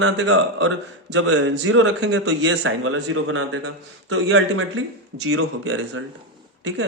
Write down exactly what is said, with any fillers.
बना देगा, और जब जीरो रखेंगे तो ये साइन वाला जीरो बना देगा। तो ये अल्टीमेटली जीरो हो गया रिजल्ट। ठीक है।